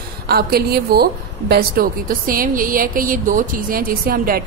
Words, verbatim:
आपके लिए वो बेस्ट होगी। तो सेम यही है कि ये दो चीजें हैं जिससे हम डाटा